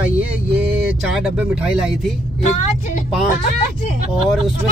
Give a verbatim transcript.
ये ये चार डब्बे मिठाई लाई थी, एक पाँच, पाँच और उसमें